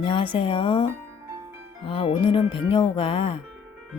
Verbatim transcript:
안녕하세요. 아, 오늘은 백여우가